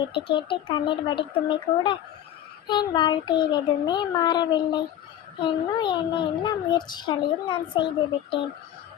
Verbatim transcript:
கேட்டு கேட்டு கண்ணீர் வடித்துமே கூட என் வாழ்க்கையில் எதுவுமே மாறவில்லை. இன்னும் என்ன எல்லா முயற்சிகளையும் நான் செய்துவிட்டேன்.